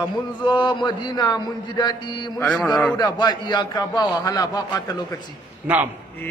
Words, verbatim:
Mun zo Madina mun ji daɗi mun shiga rauda ba iyaka ba wahala ba ɓata lokaci. Na'am.